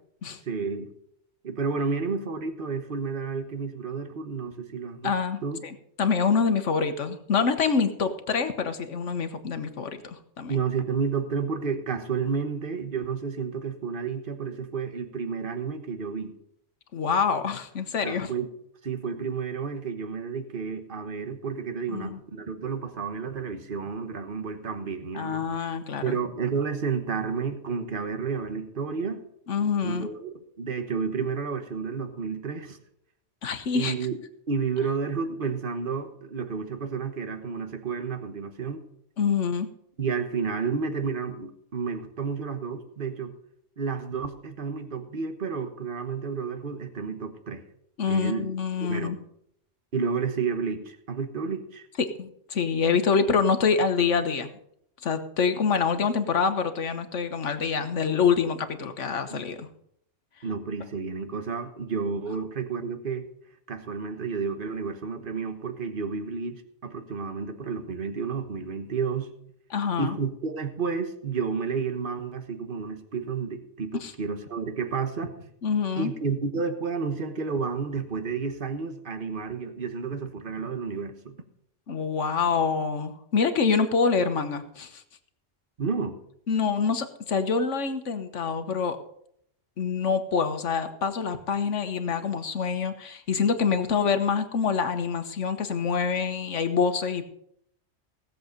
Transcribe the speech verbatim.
Sí. Y- Pero bueno, mi anime favorito es Fullmetal Alchemist Brotherhood. No sé si lo has Ah, visto. sí. También es uno de mis favoritos. No, no está en mi top tres, pero sí es uno de mis, fa- de mis favoritos también. No, si este es mi top tres porque casualmente, yo no sé, siento que fue una dicha, pero ese fue el primer anime que yo vi. Wow, ¿en serio? Sea, fue, sí, fue el primero en el que yo me dediqué a ver, porque qué te digo, Na- Mm. Naruto lo pasaban en la televisión, Dragon Ball también y demás. Ah, claro. Pero eso de sentarme con que a verlo y a ver la historia, y Ujú. luego, de hecho, vi primero la versión del dos mil tres Ay, y, y vi Brotherhood pensando lo que muchas personas que era como una secuela, una continuación. ujú. Y al final me terminaron, me gustó mucho las dos. De hecho, las dos están en mi top diez, pero claramente Brotherhood está en mi top tres. Es el Mm, primero. Y luego le sigue Bleach. ¿Has visto Bleach? sí, sí, he visto Bleach, pero no estoy al día a día. O sea, estoy como en la última temporada, pero todavía no estoy como al día del último capítulo que ha salido. No, pero y se vienen cosas. Yo recuerdo que casualmente yo digo que el universo me premió porque yo vi Bleach aproximadamente por el dos dos mil veintiuno dos mil veintidós. Y Ajá. justo después yo me leí el manga así como en un speedrun de tipo, quiero saber qué pasa. Y Ujú. tiempito después anuncian que lo van, después de diez años, a animar. Y yo, yo siento que eso fue un regalo del universo. Wow. Mira que yo no puedo leer manga. No, No, no, sé, o sea, yo lo he intentado, pero no puedo. O sea, paso las páginas y me da como sueño. Y siento que me gusta ver más como la animación que se mueve y hay voces y